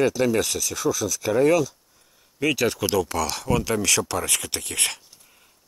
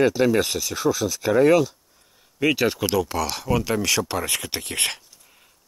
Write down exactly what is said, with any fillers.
Это место, Шушенский район. Видите, откуда упало? Вон там еще парочка таких же.